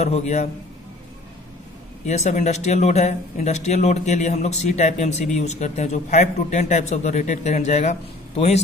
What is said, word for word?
हो गया, ये सब इंडस्ट्रियल लोड है। इंडस्ट्रियल लोड के लिए हम लोग सी टाइप एमसीबी यूज करते हैं, जो five to ten types of the rated current जाएगा तो ही